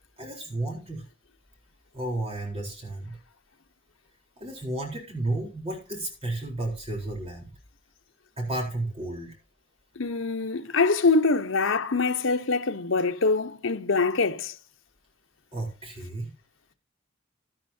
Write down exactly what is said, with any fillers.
I just want to. Oh, I understand. I just wanted to know what is special about Switzerland, apart from cold. Mm, I just want to wrap myself like a burrito in blankets. Okay.